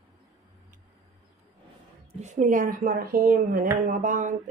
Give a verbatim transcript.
بسم الله الرحمن الرحيم. هنعمل مع بعض